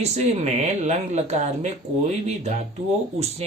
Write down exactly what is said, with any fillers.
इसे में लंग लकार में कोई भी धातु हो उससे